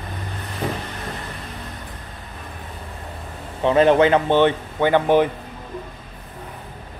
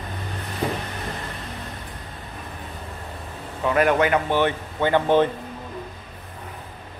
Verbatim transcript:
Còn đây là quay năm mươi, quay năm mươi.